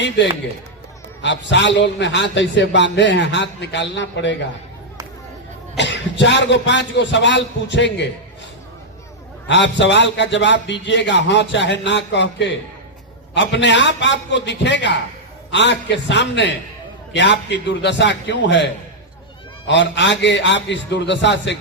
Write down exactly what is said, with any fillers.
नहीं देंगे। आप साल ओल में हाथ ऐसे बांधे हैं, हाथ निकालना पड़ेगा। चार गो पांच गो सवाल पूछेंगे, आप सवाल का जवाब दीजिएगा हाँ चाहे ना कह के। अपने आप आपको दिखेगा आंख के सामने कि आपकी दुर्दशा क्यों है और आगे आप इस दुर्दशा से